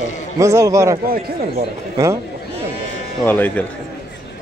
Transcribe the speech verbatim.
مازال البركه كاين البركه ها والله يدير الخير.